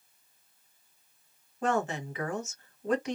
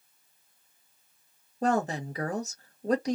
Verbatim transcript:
Well then, girls, what do